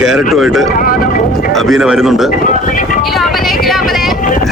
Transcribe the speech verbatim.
ക്യാരറ്റുമായിട്ട് അബീന വരുന്നുണ്ട്.